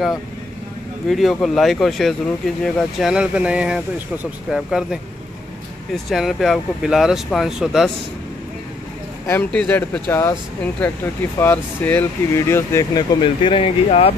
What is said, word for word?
Video को like और share ज़रूर कीजिएगा। चैनल पे नए हैं तो इसको सब्सक्राइब कर दें। इस चैनल पे आपको बिलारस पाँच सौ दस, एम टी जेड पचास इन ट्रैक्टर की फार सेल की वीडियोस देखने को मिलती रहेंगी। आप